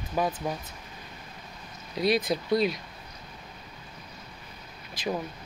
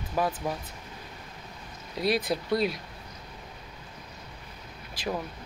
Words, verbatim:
Бац-бац. Ветер, пыль. Че он?